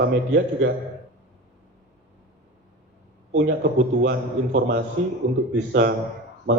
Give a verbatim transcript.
media juga punya kebutuhan informasi untuk bisa